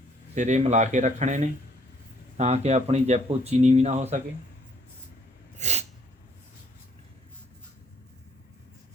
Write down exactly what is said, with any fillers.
ਫਿਰ ਇਹ ਮਿਲਾ ਕੇ ਰੱਖਣੇ ਨੇ ਤਾਂ ਕਿ ਆਪਣੀ ਜਿਪ ਉੱਚੀ ਨੀਵੀਂ ਨਾ ਹੋ ਸਕੇ।